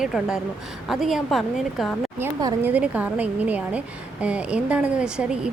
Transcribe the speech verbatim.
ായിരുന്നു അത് ഞാൻ പറഞ്ഞതിന് കാരണം ഞാൻ പറഞ്ഞതിന് കാരണം ഇങ്ങനെയാണ്. എന്താണെന്ന് വെച്ചാൽ